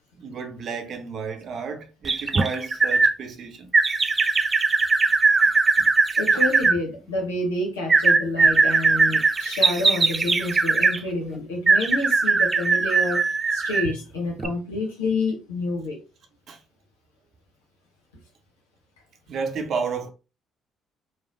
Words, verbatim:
Good black and white art, it requires such precision. It really did. The way they captured the light and shadow on the buildings were incredible. It made me see the familiar streets in a completely new way. That's the power of